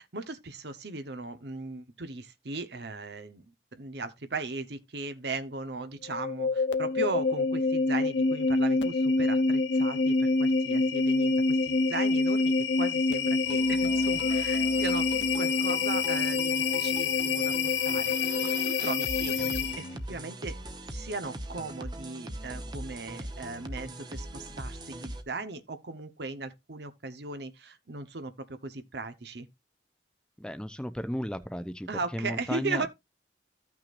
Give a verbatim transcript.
Molto spesso si vedono, mhmm, turisti, ehm, di altri paesi che vengono, diciamo, proprio con questi zaini di cui mi parlavi tu, super attrezzati per qualsiasi evenienza, questi zaini enormi che quasi sembra che insomma siano qualcosa, ehm, di difficilissimo da portare. Ma tu trovi che, mhmm, effettivamente siano comodi, ehm, come, ehm, mezzo per spostarsi gli zaini o comunque in alcune occasioni non sono proprio così pratici? Beh, non sono per nulla pratici Ah perché in okay. montagna